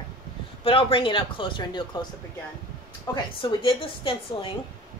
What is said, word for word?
But I'll bring it up closer and do a close-up again. Okay, so we did the stenciling.